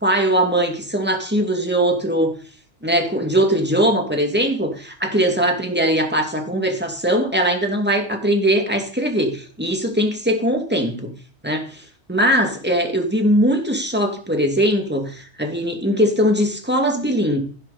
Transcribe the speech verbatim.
pai ou a mãe que são nativos de outro, né, de outro idioma, por exemplo, a criança vai aprender ali a parte da conversação, ela ainda não vai aprender a escrever. E isso tem que ser com o tempo, né? Mas é, eu vi muito choque, por exemplo, Avine, em questão de escolas bilíngues.